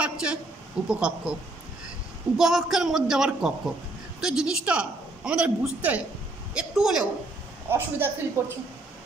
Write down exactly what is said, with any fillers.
থাকছে উপকক্ষ, উপকক্ষের মধ্যে আবার কক্ষ। তো জিনিসটা আমাদের বুঝতে একটু হলেও অসুবিধা ফিল করছে।